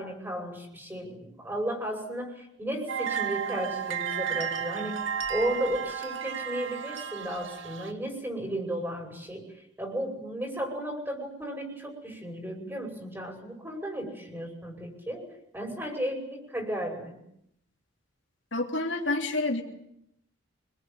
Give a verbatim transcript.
kalmış bir şey. Allah aslında yine de seçimleri, tercihleri bize bırakıyor. Hani orada o kişiyi seçmeyebilirsin de aslında. Yine senin elinde olan bir şey. Ya bu mesela bu nokta, bu konu beni çok düşündürüyor, biliyor musun Cansu? Bu konuda ne düşünüyorsun peki? Yani sence evlilik kader mi? Ya o konuda ben şöyle